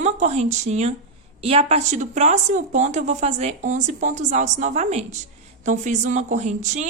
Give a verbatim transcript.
uma correntinha e a partir do próximo ponto eu vou fazer onze pontos altos novamente. Então, fiz uma correntinha